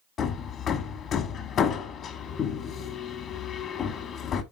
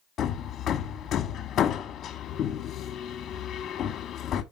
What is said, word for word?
(no speech)